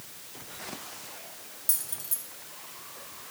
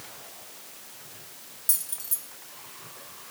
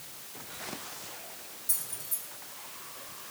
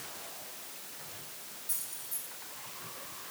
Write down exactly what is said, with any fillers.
(no speech)